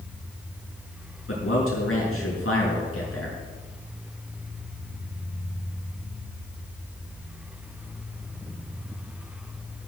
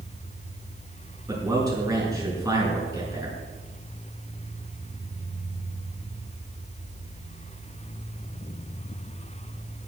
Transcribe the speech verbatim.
But woe to the wrench should firework get there.